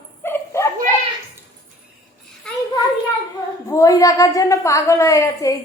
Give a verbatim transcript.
বই রাখার জন্য পাগল হয়ে গেছে।